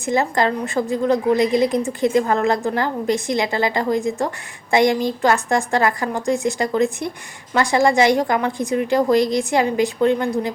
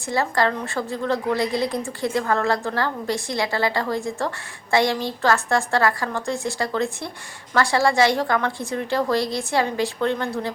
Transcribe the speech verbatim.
ছিলাম, কারণ সবজিগুলো গলে গেলে কিন্তু খেতে ভালো লাগতো না, বেশি লেটা লেটা হয়ে যেত। তাই আমি একটু আস্তে আস্তে রাখার মতোই চেষ্টা করেছি। মাশাআল্লাহ, যাই হোক আমার খিচুড়িটাও হয়ে গিয়েছে। আমি বেশ পরিমাণ ধনে